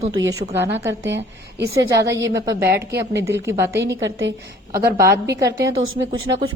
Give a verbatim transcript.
तो ये शुक्राना करते हैं। इससे ज्यादा ये मेरे पर बैठ के अपने दिल की बातें ही नहीं करते। अगर बात भी करते हैं तो उसमें कुछ ना कुछ